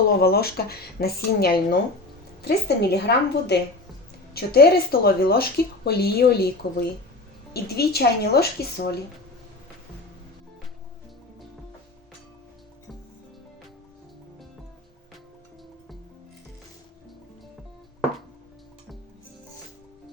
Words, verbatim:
столова ложка насіння льну, триста міліграмів води, чотири столові ложки олії олійкової і дві чайні ложки солі.